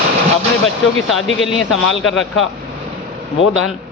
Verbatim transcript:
अपने बच्चों की शादी के लिए संभाल कर रखा वो धन